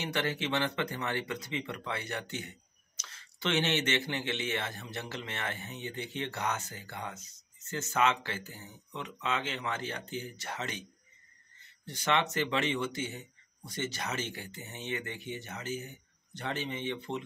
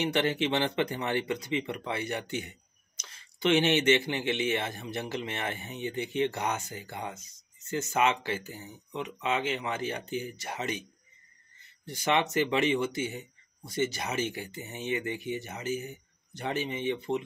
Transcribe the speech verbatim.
तीन तरह की वनस्पति हमारी पृथ्वी पर पाई जाती है, तो इन्हें देखने के लिए आज हम जंगल में आए हैं। ये देखिए घास है, घास इसे साग कहते हैं। और आगे हमारी आती है झाड़ी, जो साग से बड़ी होती है उसे झाड़ी कहते हैं। ये देखिए झाड़ी है, झाड़ी में ये फूल